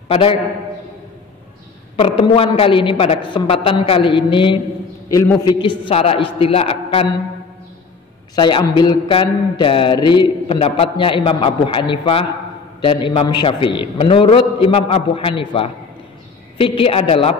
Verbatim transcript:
Pada pertemuan kali ini, pada kesempatan kali ini, ilmu fikih secara istilah akan saya ambilkan dari pendapatnya Imam Abu Hanifah dan Imam Syafi'i. Menurut Imam Abu Hanifah, fikih adalah